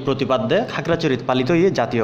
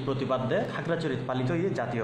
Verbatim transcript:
प्रतिपाद्य खागड़ाछড়িত पालित ये जातीय